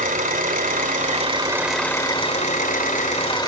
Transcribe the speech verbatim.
(no speech)